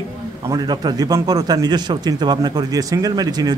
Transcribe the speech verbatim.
আমাদের ডক্টর দীপঙ্করও তার নিজস্ব চিন্তাভাবনা করে দিয়ে সিঙ্গেল মেডিসিন